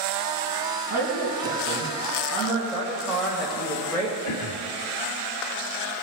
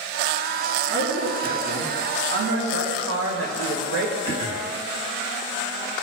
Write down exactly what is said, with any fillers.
I'm going to start tomorrow. That'd be a great